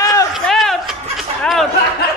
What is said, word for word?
Out! Out! Out!